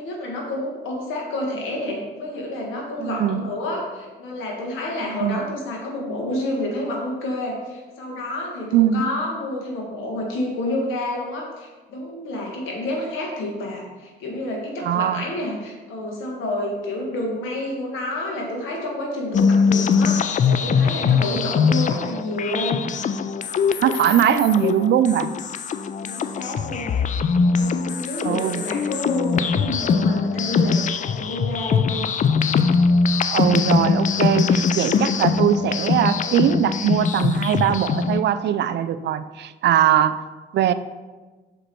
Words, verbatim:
Nhất là nó cũng ôm sát cơ thể nè, với giữ là nó cũng gọn Ừm. nữa, nên là tôi thấy là hồi đó Ừm. tôi xài có một bộ của gym thì thấy vẫn ok. Sau đó thì tôi Ừm. có mua thêm một bộ mà chuyên của yoga luôn á. Đúng là cái cảm giác nó khác thiệt bà, kiểu như là cái chất Ờ. vải nè, ừ, xong rồi kiểu đường may của nó là tôi thấy trong quá trình tôi tập luyện á, là tôi thấy là nó đỡ tổn thương rất là nhiều luôn. Nó thoải mái hơn nhiều luôn, đúng hông bạn? Chính xác luôn. Hôm trước thì Ừ. bạn có mua một cái bộ mà người ta ghi là tập yoga luôn không? Ừ, rồi, ô kê. Vậy chắc là tui sẽ, a, kiếm đặt mua tầm hai ba bộ thay qua thay lại là được rồi. À, về